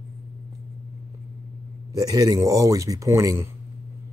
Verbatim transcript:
that heading will always be pointing